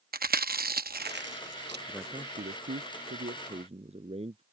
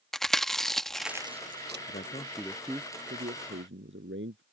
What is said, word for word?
It has not been approved for the occasion was arranged